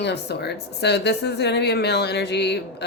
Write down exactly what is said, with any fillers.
of Swords. So this is going to be a male energy.